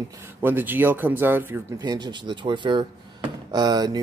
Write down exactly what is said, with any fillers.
When the G L comes out, if you've been paying attention to the Toy Fair uh, news,